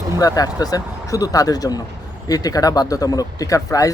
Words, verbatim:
উমরাতে আসতেছেন শুধু তাদের জন্য এই টিকাটা বাধ্যতামূলক। টিকার প্রাইস